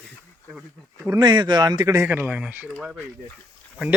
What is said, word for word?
पूर्ण हे कर आणि तिकडे हे करायला लागणार.